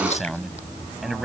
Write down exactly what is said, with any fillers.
sound and